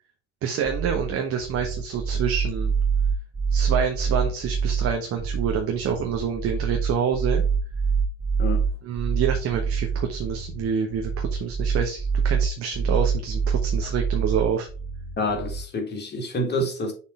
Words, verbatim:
bis Ende und Ende ist meistens so zwischen zweiundzwanzig bis dreiundzwanzig Uhr. Dann bin ich auch immer so um den Dreh zu Hause. Ja. Je nachdem, wie viel putzen müssen, wie, wie wir putzen müssen. Ich weiß, du kennst dich bestimmt aus mit diesem Putzen, das regt immer so auf. Ja, das ist wirklich, ich finde das, das